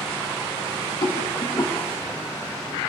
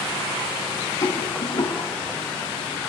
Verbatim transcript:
(no speech)